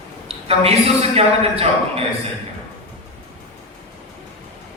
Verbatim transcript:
तब यीशु से क्या करना चाहूंगा ऐसा क्या?